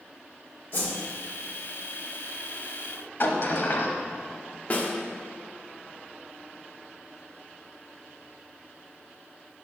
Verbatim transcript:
(no speech)